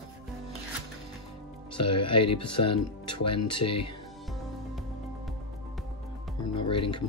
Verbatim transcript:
So eighty percent, twenty. I'm not reading completely.